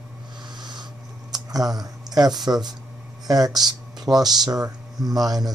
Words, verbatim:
uh, f of x plus or minus